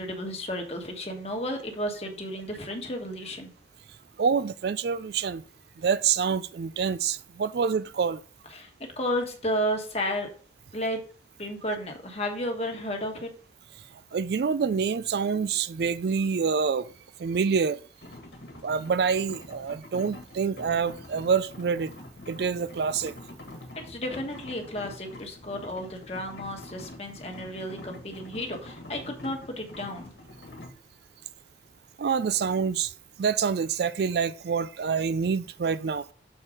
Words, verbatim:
Incredible historical fiction novel. It was set during the French Revolution. Oh, the French Revolution. That sounds intense. What was it called? It calls the Scarlet Pimpernel. Have you ever heard of it? Uh, you know, the name sounds vaguely uh, familiar, uh, but I uh, don't think I've ever read it. It is a classic. It's definitely a classic. It's got all the drama, suspense, and a really compelling hero. I could not put it down. Uh, the sounds that sounds exactly like what I need right now.